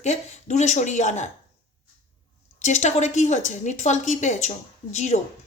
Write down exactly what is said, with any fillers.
কে দূরে সরিয়ে আনার চেষ্টা করে কি হয়েছে? নিটফল কি পেয়েছো? জিরো।